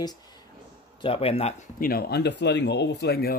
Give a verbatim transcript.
So that way I'm not, you know, under flooding or over flooding the